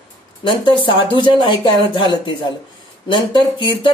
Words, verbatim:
नंतर साधुजन ऐकायला झालं ते झालं. नंतर कीर्तन